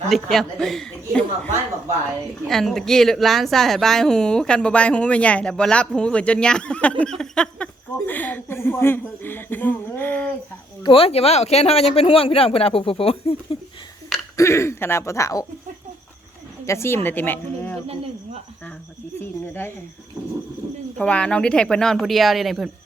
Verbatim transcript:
เดียวอันตะกี้ร้านซ่าบายหูคันบ่บายหูไม่ใหญ่แต่บ่รับหูเพิ่นจนยาวโอ้ยอย่าว่าโอเคเฮายังเป็นห่วงพี่น้องพุ่นน่ะผู้ๆขนาดบ่เฒ่าจะซิมเลยติแม่อ่าสิซิมได้เพราะว่าน้องดิแท็กเพิ่นนอนผู้เดียวเลยเพิ่น